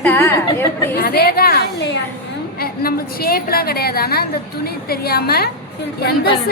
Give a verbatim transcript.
அதேதான் நம்மளுக்கு ஷேப்லாம் கிடையாது. ஆனா இந்த துணி தெரியாம எந்த